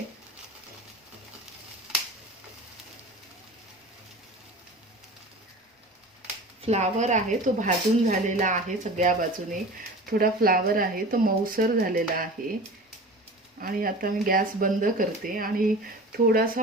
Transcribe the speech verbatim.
Flower आहे तो भाजून झालेला आहे सगळ्या बाजूने. थोडा फ्लावर आहे तो मऊसर झालेला आहे. आणि आता मी गॅस बंद करते आणि थोडासा